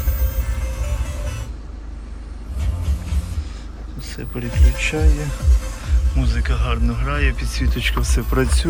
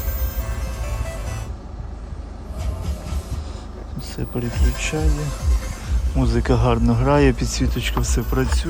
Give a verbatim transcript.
Все переключає, музика гарно грає, підсвіточка все працює.